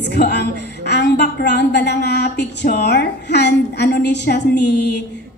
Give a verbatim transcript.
Ko ang ang background bala nga picture hand ano ni siya ni